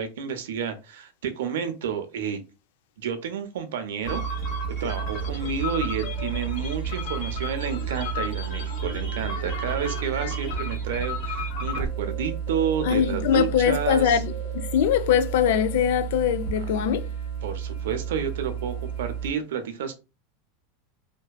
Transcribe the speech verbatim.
Hay que investigar. Te comento, eh, yo tengo un compañero que trabajó conmigo y él tiene mucha información. A él le encanta ir a México, le encanta. Cada vez que va siempre me trae un recuerdito de Ay, las ¿tú me luchas. puedes pasar, sí, me puedes pasar ese dato de, de tu mami? Por supuesto, yo te lo puedo compartir. Platicas